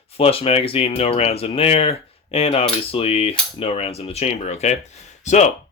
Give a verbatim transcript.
Flush magazine, no rounds in there, and obviously no rounds in the chamber, okay? So